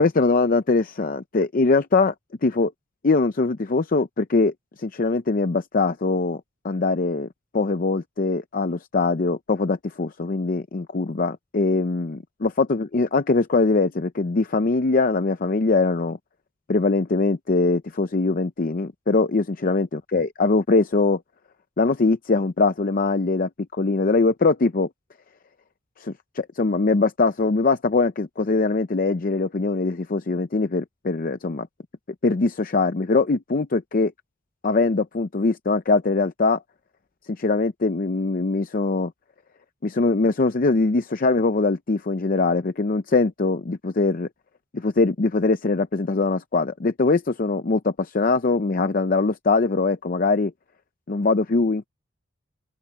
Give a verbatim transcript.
Questa è una domanda interessante. In realtà, tifo, io non sono più tifoso perché sinceramente mi è bastato andare poche volte allo stadio proprio da tifoso, quindi in curva. E, mh, l'ho fatto per- in- anche per squadre diverse perché di famiglia, la mia famiglia erano prevalentemente tifosi juventini, però io sinceramente, ok, avevo preso la notizia, comprato le maglie da piccolino della Juve, però tipo, s- cioè, insomma, mi è bastato, mi basta poi anche quotidianamente leggere le opinioni dei tifosi juventini per, per, insomma, per, per dissociarmi, però il punto è che avendo appunto visto anche altre realtà, sinceramente mi, mi- mi sono, mi sono, me ne sono sentito di dissociarmi proprio dal tifo in generale, perché non sento di poter di poter, di poter essere rappresentato da una squadra. Detto questo, sono molto appassionato, mi capita di andare allo stadio, però ecco, magari non vado più in